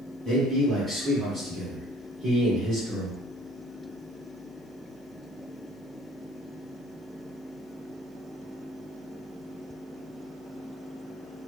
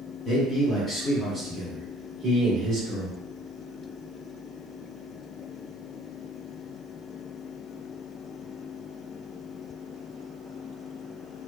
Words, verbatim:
They'd be like sweethearts together, he and his girl.